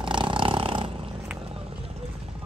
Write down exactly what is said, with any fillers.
(no speech)